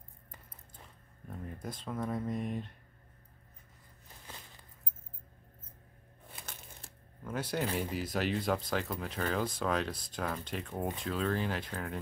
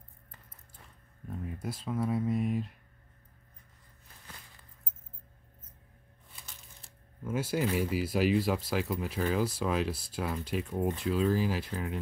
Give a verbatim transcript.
Then we have this one that I made. When I say I made these, I use upcycled materials, so I just um, take old jewelry and I turn it into